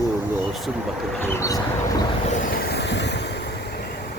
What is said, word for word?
uğurlu olsun. Bakın köyümüze.